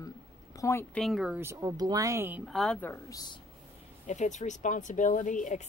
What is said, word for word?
point fingers or blame others. If it's responsibility, accept